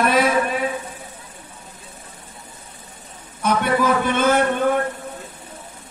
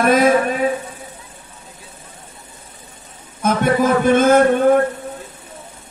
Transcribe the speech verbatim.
आपे कोर्ट